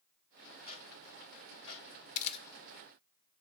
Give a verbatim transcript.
(no speech)